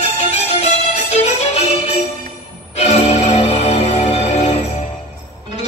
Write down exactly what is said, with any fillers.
(no speech)